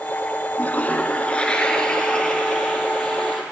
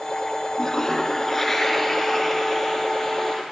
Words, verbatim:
(no speech)